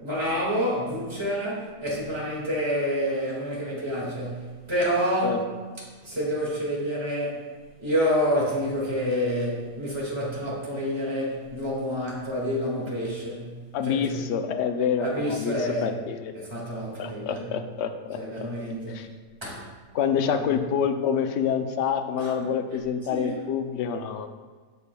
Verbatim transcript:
bravo, Duce è sicuramente uno che mi piace, però se devo scegliere io ti dico che mi faceva troppo ridere l'uomo acqua dell'uomo pesce. Abisso, cioè, è vero, Abisso, Abisso è, è, è fatto troppo ridere, cioè veramente. Quando c'ha quel polpo come fidanzato ma non lo vuole presentare in pubblico, no?